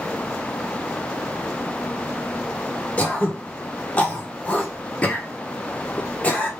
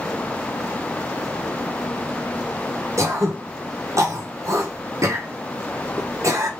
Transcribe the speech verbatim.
(no speech)